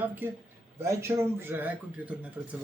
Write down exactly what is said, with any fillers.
Вечором вже комп'ютер не працював.